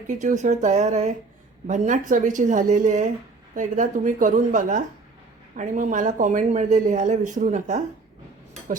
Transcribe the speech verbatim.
मटकीची उसळ तयार आहे, भन्नाट चवीची झालेली आहे. तर एकदा तुम्ही करून बघा आणि मग मला कॉमेंटमध्ये लिहायला विसरू नका.